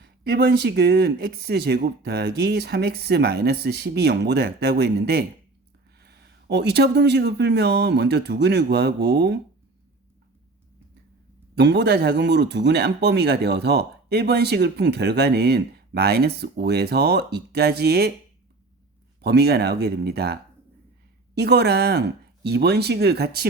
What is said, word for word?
일 번식은 x제곱 더하기 삼 엑스 마이너스 십이 영보다 작다고 했는데 어, 이 차 부등식을 풀면 먼저 두근을 구하고 영보다 작음으로 두근의 안범위가 되어서 일 번식을 푼 결과는 마이너스 오에서 이까지의 범위가 나오게 됩니다. 이거랑 이 번식을 같이